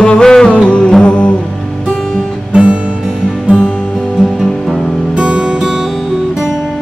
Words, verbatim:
(no speech)